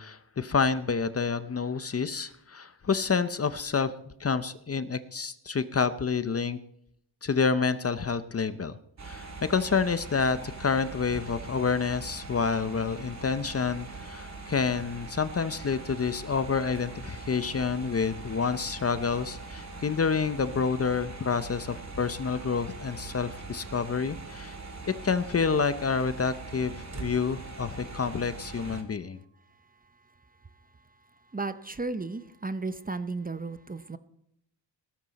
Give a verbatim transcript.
defined by a diagnosis whose sense of self becomes inextricably linked to their mental health label. My concern is that the current wave of awareness, while well intentioned, can sometimes lead to this over identification with one's struggles, hindering the broader process of personal growth and self discovery. It can feel like a reductive view of a complex human being. But surely, understanding the root of